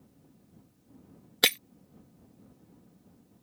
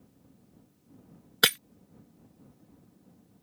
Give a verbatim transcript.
(no speech)